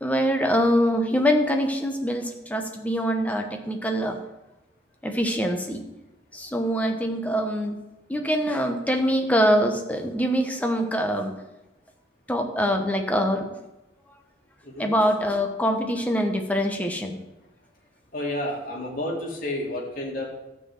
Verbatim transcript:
where uh, human connections builds trust beyond uh, technical uh, efficiency. So I think um, you can uh, tell me, uh, s- give me some uh, top uh, like uh, Mhm. about uh, competition and differentiation. Oh yeah, I'm about to say what kind of